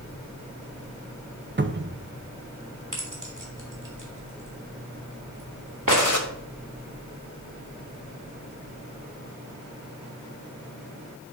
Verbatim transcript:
(no speech)